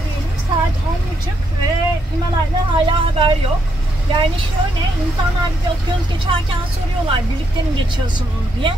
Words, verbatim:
Saat on buçuk ve Himalaya'dan hala haber yok. Yani şöyle, insanlar bir bakıyoruz geçerken soruyorlar birlikte mi geçiyorsunuz diye.